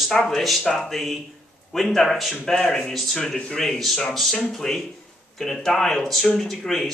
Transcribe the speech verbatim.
established that the wind direction bearing is two hundred degrees, so I'm simply going to dial two hundred degrees